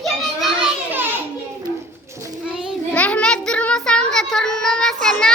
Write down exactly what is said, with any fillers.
Mehmet durmasam da torunuma sen